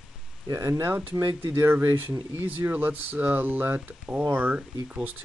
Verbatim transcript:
Yeah, and now to make the derivation easier, let's uh, let r equals